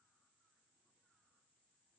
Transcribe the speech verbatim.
(no speech)